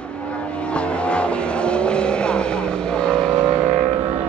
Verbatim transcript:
(no speech)